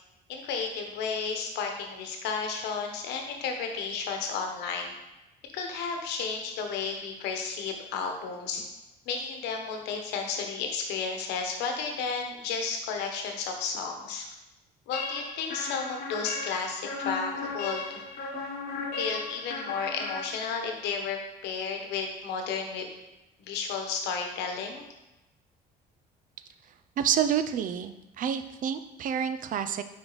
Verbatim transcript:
in creative ways, sparking discussions and interpretations online. It could have changed the way we perceive albums, making them multisensory experiences rather than just collections of songs. Well, do you think some of those classic tracks would feel even more emotional if they were paired with modern vi- visual storytelling? Absolutely. I think pairing classic